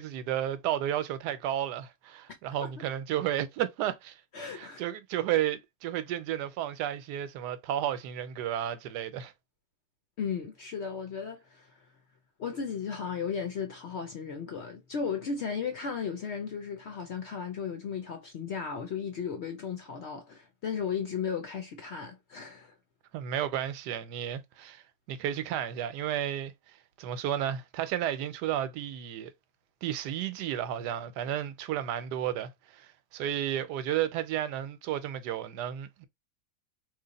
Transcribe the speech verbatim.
自己的道德要求太高了，然后你可能就会就就会就会渐渐的放下一些什么讨好型人格啊之类的。嗯，是的，我觉得我自己就好像有点是讨好型人格。就我之前因为看了有些人，就是他好像看完之后有这么一条评价，我就一直有被种草到，但是我一直没有开始看。没有关系，你你可以去看一下，因为怎么说呢，他现在已经出到了第第十一季了，好像反正出了蛮多的，所以我觉得他既然能做这么久，能